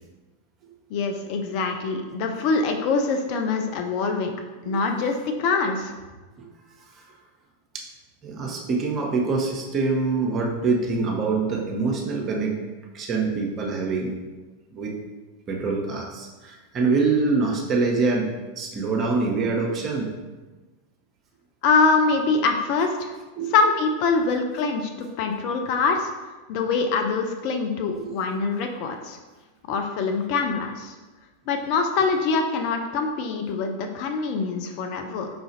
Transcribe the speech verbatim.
Yes, exactly. The full ecosystem is evolving, not just the cars. Uh, speaking of ecosystem, what do you think about the emotional connection people having with petrol cars? And will nostalgia slow down E V adoption? Uh, maybe at first, some people will cling to petrol cars the way others cling to vinyl records or film cameras. But nostalgia cannot compete with the convenience forever.